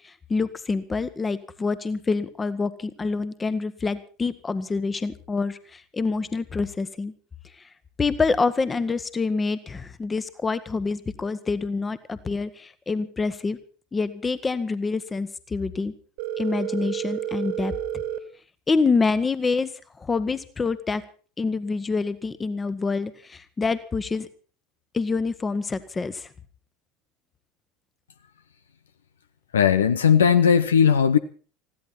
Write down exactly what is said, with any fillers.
Look simple, like watching film or walking alone, can reflect deep observation or emotional processing. People often underestimate these quiet hobbies because they do not appear impressive, yet they can reveal sensitivity, imagination, and depth. In many ways, hobbies protect individuality in a world that pushes uniform success. Right, and sometimes I feel hobbies